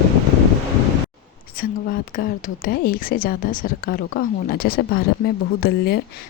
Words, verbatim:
संघवाद का अर्थ होता है एक से ज़्यादा सरकारों का होना। जैसे भारत में बहुदलीय